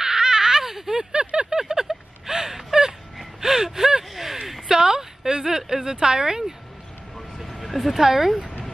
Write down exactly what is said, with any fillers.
So, is it is it tiring? Is it tiring?